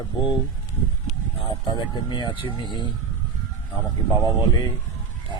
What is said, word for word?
বউ আর তার একটা মেয়ে আছে মিহি, আমাকে বাবা বলে।